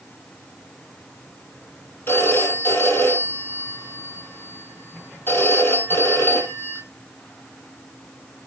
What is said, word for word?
(no speech)